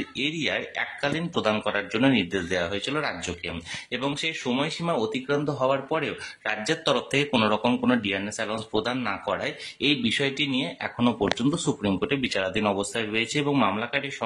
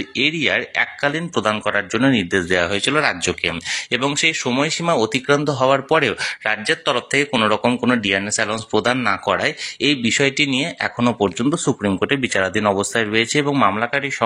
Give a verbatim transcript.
এরিয়ার এককালীন প্রদান করার জন্য নির্দেশ দেওয়া হয়েছিল রাজ্যকে, এবং সেই সময়সীমা অতিক্রান্ত হওয়ার পরেও রাজ্যের তরফ থেকে কোনো রকম কোনো ডিআরএস অ্যালাউন্স প্রদান না করায় এই বিষয়টি নিয়ে এখনো পর্যন্ত সুপ্রিম কোর্টে বিচারাধীন অবস্থায় রয়েছে এবং মামলাকারী